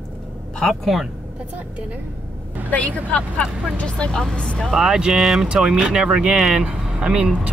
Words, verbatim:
Popcorn. That's not dinner. That you could pop popcorn just like on the stove. Bye, Jim. Until we meet never again. I mean,